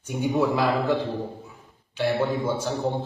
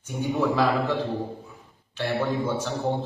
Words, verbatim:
สิ่งที่พูดมามันก็ถูกแต่บริบทสังคม